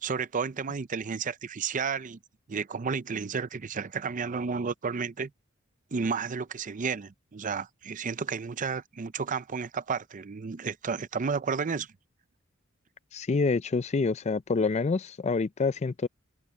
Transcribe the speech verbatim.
sobre todo en temas de inteligencia artificial y, y de cómo la inteligencia artificial está cambiando el mundo actualmente y más de lo que se viene. O sea, yo siento que hay mucha, mucho campo en esta parte. Mm, está- ¿Estamos de acuerdo en eso? Sí, de hecho sí, o sea, por lo menos ahorita siento